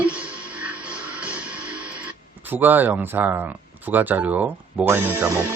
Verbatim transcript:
부가 영상, 부가 자료 뭐가 있는지 한번